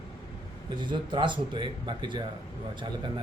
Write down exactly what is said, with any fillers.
म्हणजे जो त्रास होतो आहे बाकीच्या चालकांना